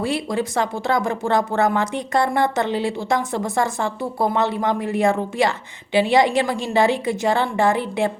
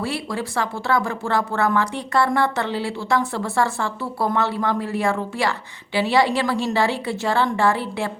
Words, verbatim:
Urip Saputra berpura-pura mati karena terlilit utang sebesar satu koma lima miliar rupiah dan ia ingin menghindari kejaran dari debt